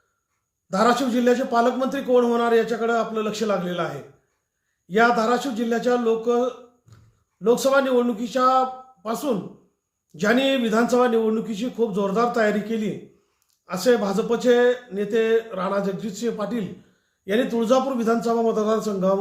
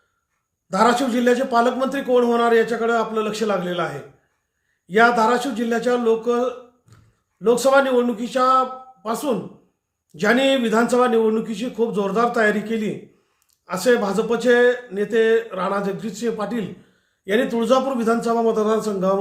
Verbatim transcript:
धाराशिव जिल्ह्याचे पालकमंत्री कोण होणार याच्याकडे आपलं लक्ष लागलेलं आहे। या धाराशिव जिल्ह्याच्या लोक लोकसभा निवडणुकीच्या पासून ज्यांनी विधानसभा निवडणुकीची खूप जोरदार तयारी केली असे भाजपचे नेते राणा जगजितसिंह पाटील यांनी तुळजापूर विधानसभा मतदारसंघावर